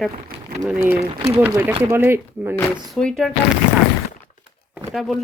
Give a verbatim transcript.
একটা মানে কি বলবো, এটাকে বলে মানে সোয়েটার কাম শার্ট, ওটা বললে